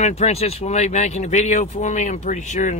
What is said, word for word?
Princess will be making a video for me, I'm pretty sure.